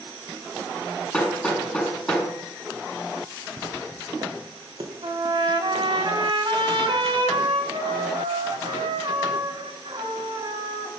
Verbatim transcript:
(no speech)